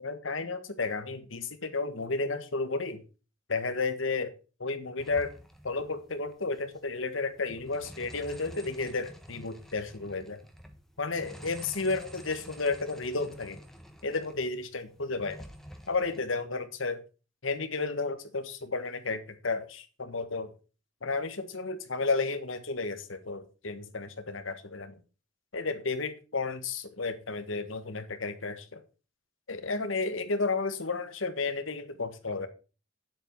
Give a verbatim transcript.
এবার কাহিনী হচ্ছে দেখ আমি ডিসিতে কেবল মুভি দেখা শুরু করি, দেখা যায় যে ওই মুভিটার ফলো করতে করতে ওইটার সাথে রিলেটেড একটা ইউনিভার্স রেডি হইতে হইতে দেখি এদের রিবুট দেওয়া শুরু হয়ে যায়। মানে এমসিইউ এর মধ্যে যে সুন্দর একটা রিদম থাকে এদের মধ্যে এই জিনিসটা আমি খুঁজে পাই না। আবার এইতে যেমন ধর হচ্ছে হেনরি ক্যাভিল ধর হচ্ছে তোর সুপারম্যানের ক্যারেক্টারটা সম্ভবত মানে আমি সত্যি ঝামেলা লেগে মনে হয় চলে গেছে তোর জেমস গানের সাথে না কার সাথে জানি। এই যে ডেভিড কর্নস ওয়েট নামে যে নতুন একটা ক্যারেক্টার আসছে, এ- এখন এ- একে ধর আমাদের সুপারম্যান হিসেবে মেনে নিতে কিন্তু কষ্ট হবে।